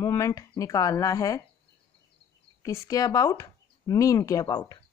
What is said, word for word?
Moment निकालना है किसके अबाउट, मीन के अबाउट।